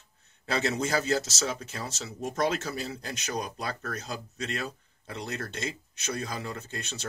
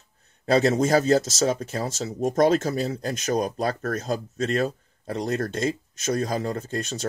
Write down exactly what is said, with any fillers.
Now again, we have yet to set up accounts, and we'll probably come in and show a BlackBerry Hub video at a later date, show you how notifications are